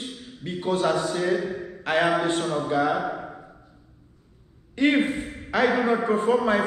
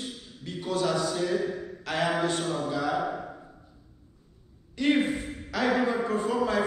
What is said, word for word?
because I said I am the Son of God. If I do not perform my